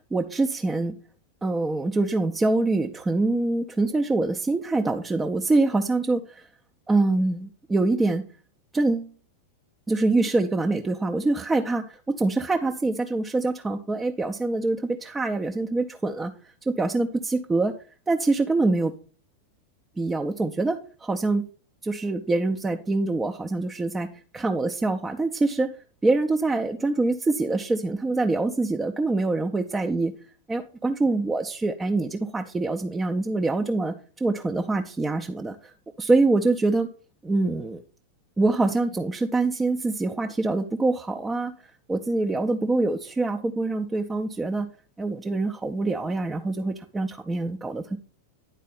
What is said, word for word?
我之前，嗯，就是这种焦虑，纯纯粹是我的心态导致的。我自己好像就，嗯，有一点真就是预设一个完美对话，我就害怕，我总是害怕自己在这种社交场合，哎，表现的就是特别差呀，表现得特别蠢啊，就表现得不及格，但其实根本没有必要。我总觉得好像就是别人在盯着我，好像就是在看我的笑话，但其实别人都在专注于自己的事情，他们在聊自己的，根本没有人会在意，哎，关注我去，哎，你这个话题聊怎么样？你怎么聊这么这么蠢的话题呀什么的。所以我就觉得，嗯，我好像总是担心自己话题找得不够好啊，我自己聊得不够有趣啊，会不会让对方觉得，哎，我这个人好无聊呀，然后就会场让场面搞得特